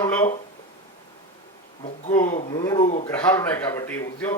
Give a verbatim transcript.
ముగ్గు మూడు గ్రహాలు ఉన్నాయి కాబట్టి ఉద్యోగ